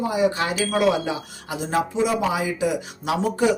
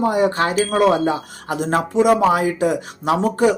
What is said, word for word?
കാര്യങ്ങളോ അല്ല, അതിനപ്പുറമായിട്ട് നമുക്ക്